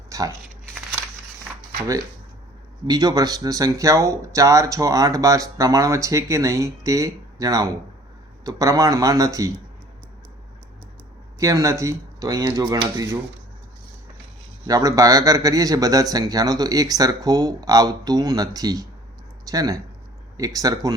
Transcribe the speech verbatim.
થાય. હવે બીજો પ્રશ્ન, સંખ્યાઓ ચાર, છ, આઠ, બાર પ્રમાણમાં છે કે નહીં તે જણાવો. તો પ્રમાણમાં નથી. કેમ નથી? તો અહીંયા જો ગણતરી જો જો આપણે ભાગાકાર કરીએ છીએ બધા જ સંખ્યાનો તો એક સરખું આવતું નથી, છે ને, એક સરખું